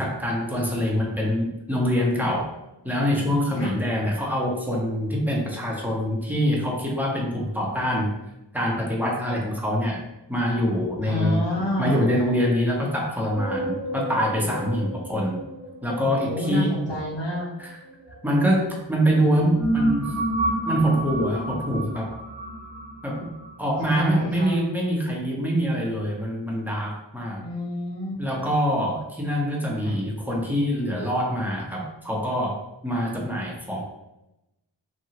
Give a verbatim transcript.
การกวนสเลงมันเป็นโรงเรียนเก่าแล้วในช่วงเขมรแดงเนี่ยเขาเอาคนที่เป็นประชาชนที่เขาคิดว่าเป็นกลุ่มต่อต้านการปฏิวัติอะไรของเขาเนี่ยมาอยู่ในมาอยู่ในโรงเรียนนี้แล้วก็จับทรมานก็ตายไปสามหมื่นกว่าคนแล้วก็อีกที่น่าสนใจมากมันก็มันไปดูแล้วมันมันหดหู่อะหดหู่แบบแบบออกมาไม่มีไม่มีใครยิ้มไม่มีอะไรเลยมันมันดาร์กมากแล้วก็ที่นั่นก็จะมีคนที่เหลือรอดมาครับเขาก็มาจำหน่ายของ